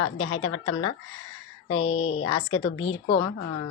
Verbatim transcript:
দেখাইতে পারতাম না। এই আজকে তো ভিড় কম।